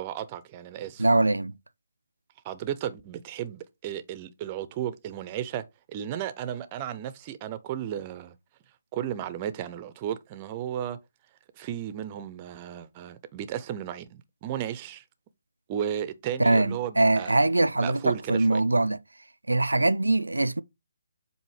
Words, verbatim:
هو قطعك يعني أنا آسف. لا ولا يهمك. حضرتك بتحب ال ال العطور المنعشة؟ لإن أنا أنا م أنا عن نفسي أنا كل كل معلوماتي عن العطور إن هو في منهم بيتقسم لنوعين، منعش والتاني اللي تمام. هو آه بيبقى هاجي مقفول لحضرتك في كده شوية. الموضوع ده. الحاجات إمم. دي اسم